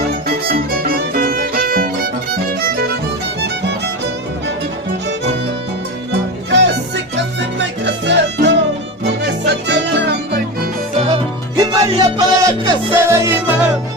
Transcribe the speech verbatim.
Casi, casi me casé con esa chola, y vaya para que se dé mal.